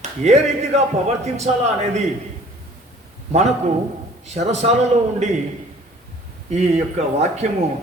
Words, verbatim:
ఏ రీతిగా ప్రవర్తించాలా అనేది మనకు శరసాలలో ఉండి ఈ యొక్క వాక్యము